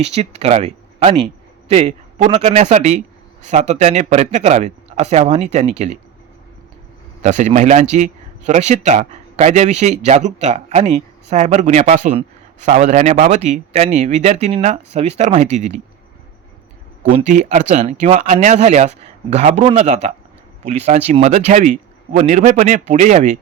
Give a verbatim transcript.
निश्चित करावे आणि ते पूर्ण करण्यासाठी सातत्याने प्रयत्न करावेत असे आवाहन त्यांनी केले। तसेच महिलांची सुरक्षितता, कायद्याविषयी जागरूकता आणि सायबर गुन्ह्यापासून सावध राहण्याबाबतही त्यांनी विद्यार्थिनींना सविस्तर माहिती दिली। कोणतीही अडचण किंवा अन्याय झाल्यास घाबरून न जाता पोलिसांची मदत घ्यावी व निर्भयपणे पुढे यावे